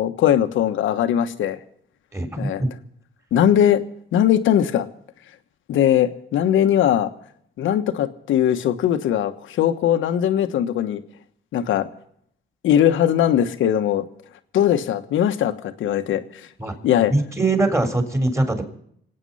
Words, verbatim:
声のトーンが上がりまして、ええー、南米、南米行ったんですか？で、南米には、なんとかっていう植物が標高何千メートルのところになんかいるはずなんですけれども、どうでした見ましたとかって言われて、まあ、いや、理系だからそっちに行っちゃったって